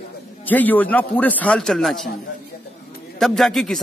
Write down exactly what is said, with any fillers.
ये योजना पूरे साल चलना चाहिए, तब जाके किसान